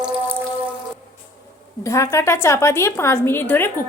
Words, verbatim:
ঢাকাটা চাপা দিয়ে পাঁচ মিনিট ধরে কুক